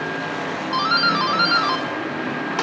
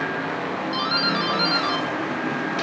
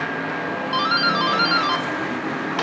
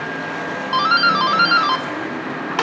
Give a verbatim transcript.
(no speech)